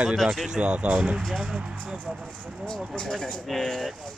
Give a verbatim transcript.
Hadi rakısı ağa onu.